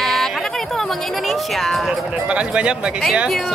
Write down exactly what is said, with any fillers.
Karena kan itu lambangnya Indonesia. Benar-benar. Makasih banyak Mbak Keisha. Thank you.